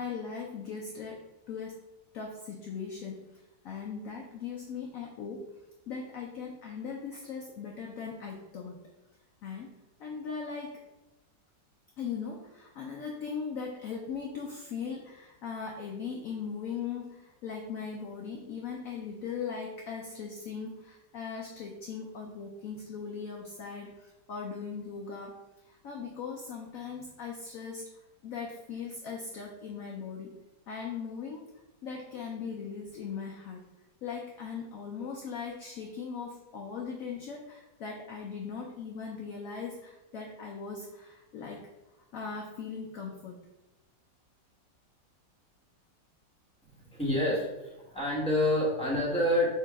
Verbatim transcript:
My life gets a, to a tough situation, and that gives me a hope that I can handle this stress better than I thought. And and uh, like you know another thing that helped me to feel uh, heavy in moving like my body even a little, like uh, stressing uh, stretching or walking slowly outside or doing yoga, uh, because sometimes I stressed that feels uh, stuck in my body, and moving that can be released in my heart, like and almost like shaking off all the tension that I did not even realize that I was like uh, feeling comfort. Yes, and uh, another